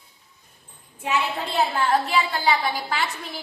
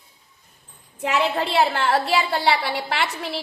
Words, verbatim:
જ્યારે ઘડિયાળમાં અગિયાર કલાક અને પાંચ મિનિટ